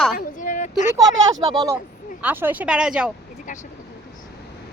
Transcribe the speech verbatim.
তুমি কবে আসবা বলো? আসো, এসে বেড়ায় যাও।